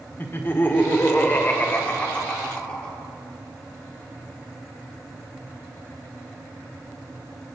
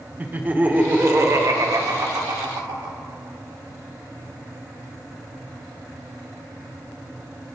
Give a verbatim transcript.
(no speech)